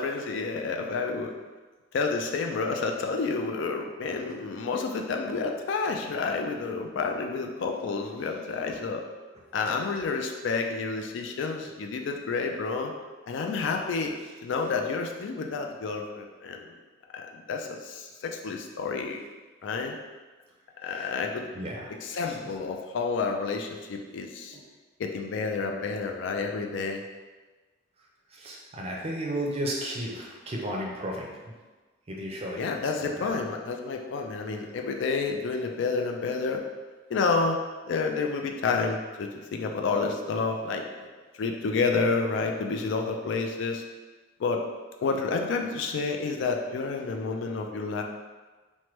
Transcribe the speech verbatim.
Crazy, yeah. I will tell the same, bro. As I tell you, we're, man, most of the time we are trash, right? With our partner, with the couples, we are trash. So I- I'm really respect your decisions. You did that great, bro. And I'm happy to know that you're still with that girlfriend, man. Uh, that's a successful story, right? Uh, a good Yeah. example of how a relationship is getting better and better, right? Every day. And I think it will just keep keep on improving. It usually Yeah, that's the point. man. That's my point, man. I mean, every day doing it better and better. You know, there there will be time to, to think about all that stuff, like trip together, right? To visit other places. But what I'm trying to say is that you're in a moment of your life